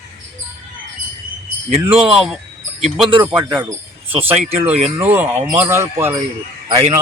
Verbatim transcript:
ఎన్నో ఇబ్బందులు పడ్డాడు, సొసైటీలో ఎన్నో అవమానాలు పాలయ్యాడు. అయినా